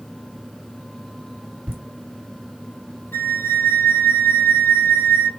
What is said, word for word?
(no speech)